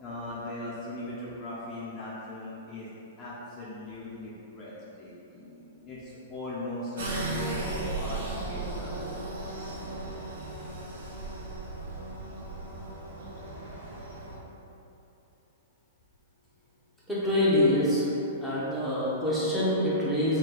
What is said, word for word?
Uh, the cinematography in that film is absolutely breathtaking. It's almost a piece of art itself. It really is, and the question it raises